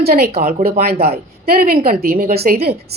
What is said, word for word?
வஞ்சனை கால் கொடு பாய்ந்தாய். தெருவின் கண் தீமைகள் செய்து